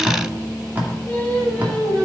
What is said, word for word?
(no speech)